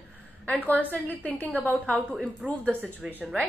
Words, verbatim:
and constantly thinking about how to improve the situation, right?